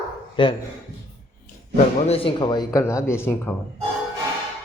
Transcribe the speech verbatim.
ઘરમાં બેસીને ખવાય, ઘરના બેસીને ખવાય.